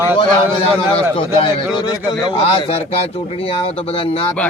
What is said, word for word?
આ સરકાર ચૂંટણી આવે તો બધા ના